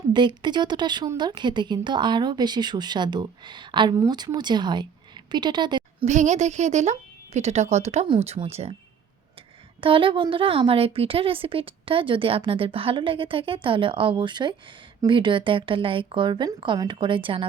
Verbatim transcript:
দেখতে যতটা সুন্দর, খেতে কিন্তু আরও বেশি সুস্বাদু আর মুচমুচে হয়। পিঠাটা ভেঙে দেখিয়ে দিলাম পিঠাটা কতটা মুচমুচে। তাহলে বন্ধুরা, আমার এই পিঠার রেসিপিটা যদি আপনাদের ভালো লেগে থাকে তাহলে অবশ্যই ভিডিওতে একটা লাইক করবেন, কমেন্ট করে জানাবেন।